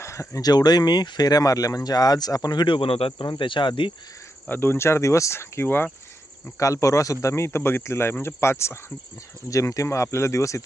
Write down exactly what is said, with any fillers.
जेवढंही मी फेऱ्या मारल्या, म्हणजे आज आपण व्हिडिओ बनवतात परंतु त्याच्या आधी दोन चार दिवस किंवा काल परवासुद्धा मी इथं बघितलेलं आहे. म्हणजे पाच जेमतेम आपल्याला दिवस इथं